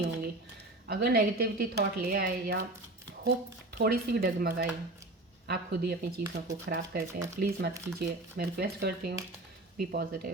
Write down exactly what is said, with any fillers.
होंगे। अगर negativity thought ले आए या होप थोड़ी सी भी डगमगाई, आप खुद ही अपनी चीज़ों को ख़राब करते हैं। प्लीज़ मत कीजिए, मैं रिक्वेस्ट करती हूँ, बी पॉजिटिव।